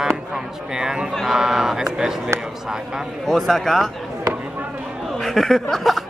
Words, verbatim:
I'm from Japan, uh, especially Osaka. Osaka? Mm-hmm.